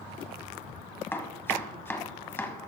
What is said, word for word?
(no speech)